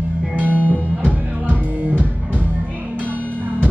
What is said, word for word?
(no speech)